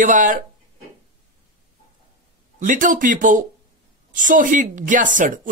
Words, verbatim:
They were little people, so he guessed.